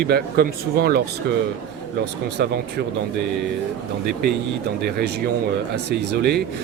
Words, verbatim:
Bah, comme souvent lorsque, lorsqu'on s'aventure dans des, dans des pays, dans des régions assez isolées,